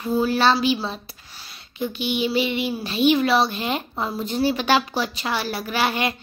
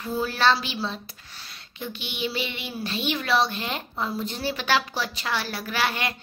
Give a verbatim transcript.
भूलना भी मत, क्योंकि ये मेरी नई व्लॉग है और मुझे नहीं पता आपको अच्छा लग रहा है